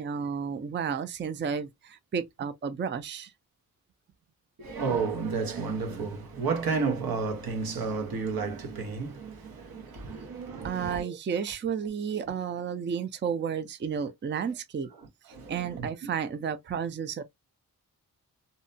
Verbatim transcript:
Uh, well, since I've picked up a brush, Oh, that's wonderful. What kind of uh, things uh, do you like to paint? I usually uh, lean towards, you know, landscape, and I find the process of